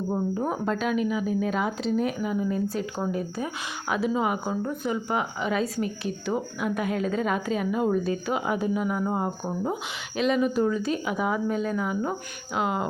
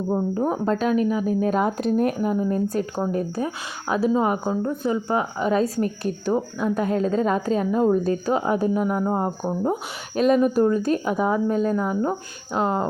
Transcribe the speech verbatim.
ತಗೊಂಡು ಬಟಾಣಿನ ನಿನ್ನೆ ರಾತ್ರಿನೇ ನಾನು ನೆನೆಸಿಟ್ಕೊಂಡಿದ್ದೆ, ಅದನ್ನು ಹಾಕ್ಕೊಂಡು ಸ್ವಲ್ಪ ರೈಸ್ ಮಿಕ್ಕಿತ್ತು ಅಂತ ಹೇಳಿದರೆ ರಾತ್ರಿ ಅನ್ನ ಉಳಿದಿತ್ತು, ಅದನ್ನು ನಾನು ಹಾಕ್ಕೊಂಡು ಎಲ್ಲನೂ ತುಳಿದು ಅದಾದಮೇಲೆ ನಾನು